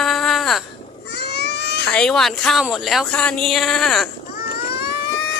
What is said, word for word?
ไถหวานข้าวหมดแล้วค่ะเนี่ย